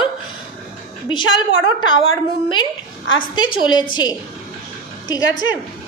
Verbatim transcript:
বিশাল বড় tower movement আসতে চলেছে, ঠিক আছে।